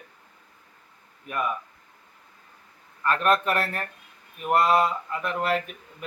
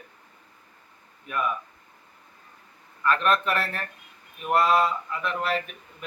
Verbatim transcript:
या आग्रह करेंगे कि वह अदरवाइज